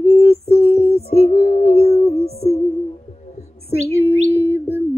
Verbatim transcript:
He sees, hear you, see, save them.